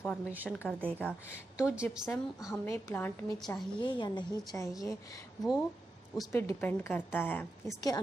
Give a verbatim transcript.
Formation कर देगा। तो जिप्सम हमें प्लांट में चाहिए या नहीं चाहिए वो उस पर डिपेंड करता है। इसके